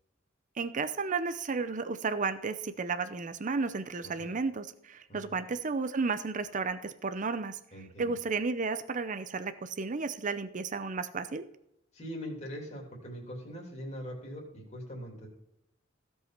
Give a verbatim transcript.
En casa no es necesario usa- usar guantes si te lavas bien las manos entre los alimentos. Los Ujú, guantes se usan más en restaurantes por normas. ¿Te entiendo. gustarían ideas para organizar la cocina y hacer la limpieza aún más fácil? Sí, me interesa porque mi cocina se llena rápido y cuesta mantener.